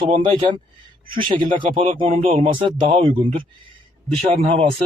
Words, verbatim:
otobandayken şu şekilde kapalı konumda olması daha uygundur. Dışarının havası